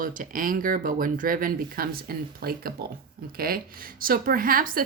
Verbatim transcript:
to anger, but when driven becomes implacable. Okay, so perhaps the